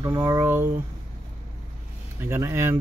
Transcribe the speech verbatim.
tomorrow I'm gonna end